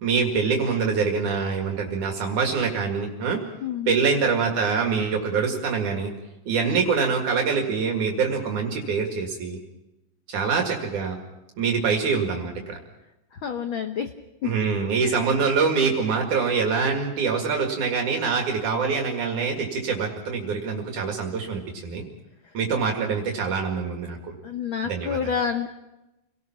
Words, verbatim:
మీ పెళ్ళికి ముందల జరిగిన ఏమంటారు దీన్ని? ఆ సంభాషణలు కానీ, ఆ! హ్మ్. పెళ్ళైన తర్వాత మీ యొక్క గడుసుతనం గాని, ఇయన్నీ కూడాను కలగలిపి మీ ఇద్దరిని ఒక మంచి పెయిర్ చేసి, చాలా చక్కగా మీది పై చేయి ఉందన్నమాట ఇక్కడ. అవునండి. హ్మ్. ఈ సంబంధంలో మీకు మాత్రం ఎలాంటి అవసరాలొచ్చినా గాని, నాకిది కావాలి అనంగాల్నే తెచ్చిచ్చే భర్త మీకు దొరికినందుకు చాలా సంతోషం అనిపించింది. మీతో మాట్లాడడం అయితే చాలా ఆనందంగా ఉంది నాకు. నాకు కూడా ధన్యవాదాలు.